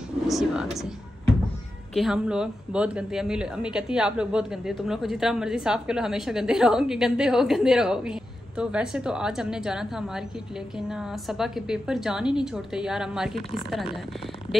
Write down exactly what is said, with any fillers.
इसी बात से कि हम लोग बहुत गंदे, अम्मी अम्मी कहती है आप लोग बहुत गंदे, तुम लोग को जितना मर्जी साफ़ कर लो हमेशा गंदे रहोगे, गंदे हो गंदे रहोगे। तो वैसे तो आज हमने जाना था मार्केट, लेकिन सबा के पेपर जान ही नहीं छोड़ते यार, हम मार्केट किस तरह जाएं।